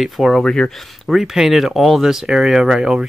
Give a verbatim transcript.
for over here. Repainted all this area right over